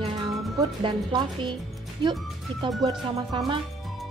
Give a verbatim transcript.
yang lembut dan fluffy. Yuk kita buat sama-sama.